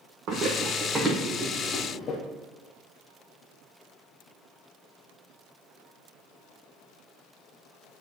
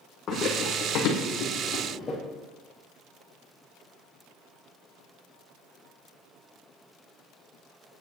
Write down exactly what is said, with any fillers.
(no speech)